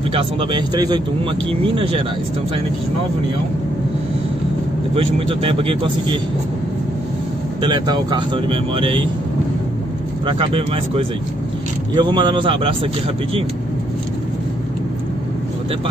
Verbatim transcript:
Aplicação da B R trezentos e oitenta e um aqui em Minas Gerais. Estamos saindo aqui de Nova União. Depois de muito tempo aqui consegui deletar o cartão de memória aí pra caber mais coisa aí. E eu vou mandar meus abraços aqui rapidinho. Vou até